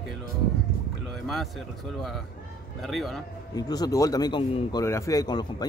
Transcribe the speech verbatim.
que lo, que lo demás se resuelva de arriba, ¿no? Incluso tu gol también con coreografía y con los compañeros.